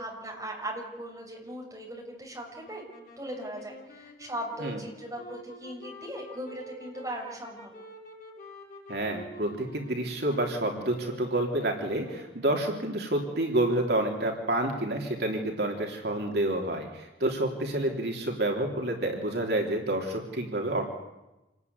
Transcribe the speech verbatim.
ভাবনা আর আবেগপূর্ণ যে মুহূর্ত এগুলো কিন্তু সংক্ষেপে তুলে ধরা যায়। শব্দ, হুম। চিত্র বা প্রতীকী ইঙ্গিত দিয়ে গভীরতা কিন্তু বাড়ানো সম্ভব। হ্যাঁ, প্রত্যেকটি দৃশ্য বা শব্দ ছোট গল্পে রাখলে দর্শক কিন্তু সত্যিই গভীরতা অনেকটা পান কিনা সেটা নিয়ে কিন্তু অনেকটা সন্দেহ হয়। তো শক্তিশালী দৃশ্য ব্যবহার করলে দে বোঝা যায় যে দর্শক ঠিকভাবে